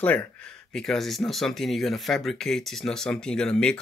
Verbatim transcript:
clear, because it's not something you're going to fabricate. It's not something you're going to make